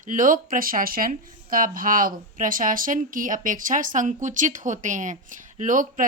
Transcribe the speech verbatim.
लोक प्रशासन का भाव प्रशासन की अपेक्षा संकुचित होते हैं। लोक